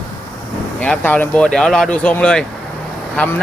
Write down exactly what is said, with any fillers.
นี่ครับเท่าแลมโบเดี๋ยวรอดูทรงเลยทำ